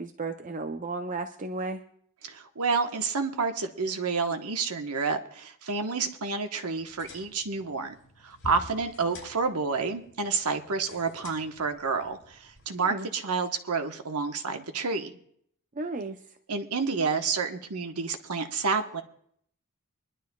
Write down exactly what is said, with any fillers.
birth in a long-lasting way? Well, in some parts of Israel and Eastern Europe, families plant a tree for each newborn, often an oak for a boy and a cypress or a pine for a girl, to mark the Hmm, child's growth alongside the tree. nice. In India, certain communities plant saplings